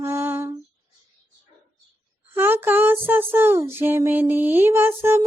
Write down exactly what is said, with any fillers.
ఆకాశ సౌజమి నీ వశము